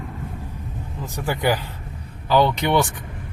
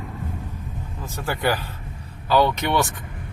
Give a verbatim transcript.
Оце таке. А у кіоск